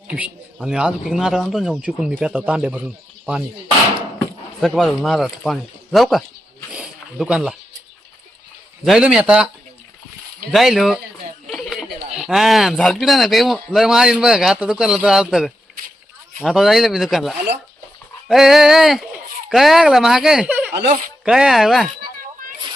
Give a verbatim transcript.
आणि अजून एक नारळ आणतो जाऊन चिकून मी पेता तांड्या भरून पाणी सगळं बाजूला नारळ पाणी. जाऊ का दुकानला? जायलो मी आता जायलो. हा झालं ना ते लय मारीन बघ आता दुकानला तर आलं तर आता जायला मी दुकानला. ए काय लागला महाग? हॅलो काय लागला?